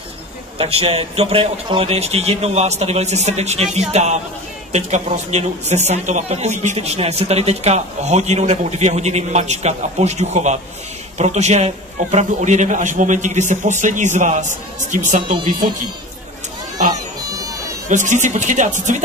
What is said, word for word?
Takže dobré odpoledne, ještě jednou vás tady velice srdečně vítám. Teďka pro změnu ze Santova, to zbytečné se tady teďka hodinu nebo dvě hodiny mačkat a požduchovat. Protože opravdu odjedeme až v momentě, kdy se poslední z vás s tím Santou vyfotí. A ve skříci, počkejte, a co, co vy